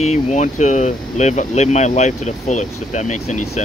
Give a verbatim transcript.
want to live live my life to the fullest, if that makes any sense.